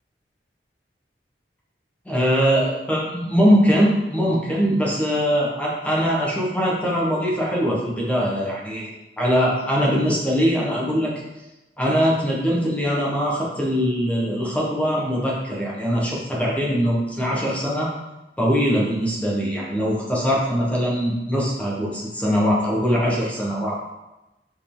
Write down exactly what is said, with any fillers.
آآ أ ممكن، ممكن، بس أ أنا أشوفها ترى الوظيفة حلوة في البداية يعني. على أنا بالنسبة لي أنا أقول لك، أنا تندمت إني أنا ما أخذت ال الخطوة مبكر. يعني أنا شُفتها بعدين إنه اثنتي عشرة سنة طويلة بالنسبة لي. يعني لو اختصرتها مثلًا نُصها، قُل ست سنوات أو قُل عشر سنوات.